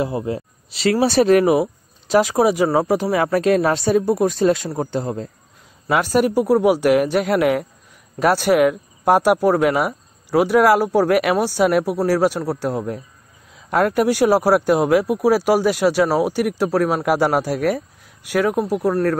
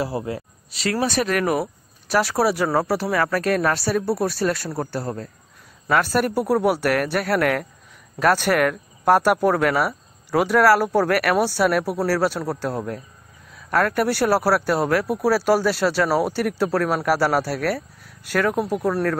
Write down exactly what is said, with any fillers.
হবে। শিং মাছের রেণু চাষ করার জন্য প্রথমে আপনাকে নার্সারি পুকুর সিলেকশন করতে হবে। নার্সারি পুকুর বলতে যেখানে গাছের পাতা পড়বে না, রোদ্রের আলো পড়বে এমন স্থানে পুকুর নির্বাচন করতে হবে। আরেকটা বিষয় লক্ষ্য রাখতে হবে, পুকুরের তলদেশে যেন অতিরিক্ত পরিমাণ কাদা না থাকে, সেরকম পুকুর নির্বাচন